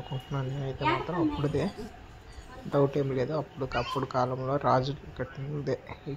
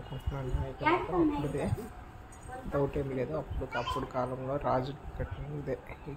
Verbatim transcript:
అనుకుంటున్నాను నేనైతే మాత్రం అప్పుడుదే డౌట్ ఏం లేదు. అప్పుడు అప్పుడు కాలంలో రాజు కట్టినదే ఈ